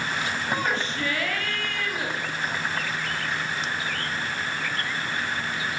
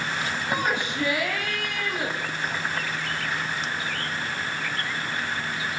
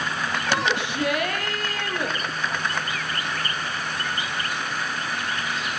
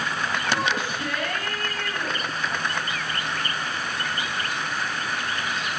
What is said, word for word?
For shame!